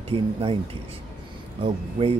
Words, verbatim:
nineteen nineties, a way